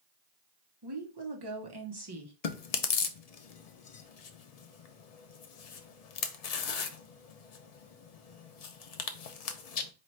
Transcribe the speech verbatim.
We will go and see.